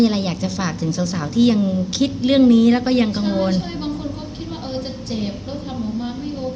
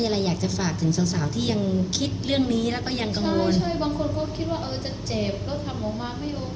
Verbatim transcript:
มีอะไรอยากจะฝากถึงสาวๆที่ยังคิดเรื่องนี้แล้วก็ยังกังวลใช่บางคนก็คิดว่าเออจะเจ็บแล้วทำออกมาไม่โอ